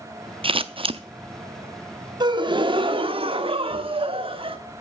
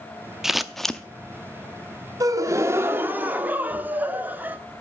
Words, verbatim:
(no speech)